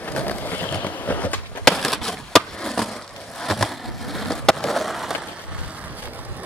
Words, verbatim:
(no speech)